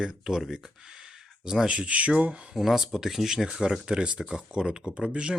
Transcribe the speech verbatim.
Торвік. Значить, що у нас по технічних характеристиках коротко пробіжимо.